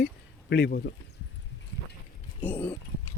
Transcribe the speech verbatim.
ಬೆಳಿಬೋದು.